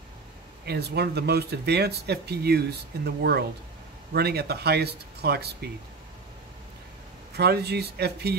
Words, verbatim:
and is one of the most advanced F P Us in the world, running at the highest clock speed. Prodigy's F P